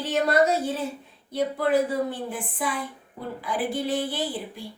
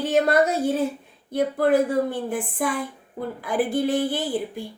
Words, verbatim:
தைரியமாக இரு, எப்பொழுதும் இந்த சாய் உன் அருகிலேயே இருப்பேன்.